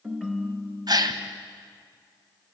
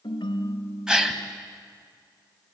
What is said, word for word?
(no speech)